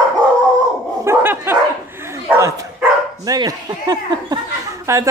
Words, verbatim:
Nej.